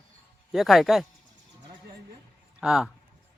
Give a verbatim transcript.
एक आहे काय? हां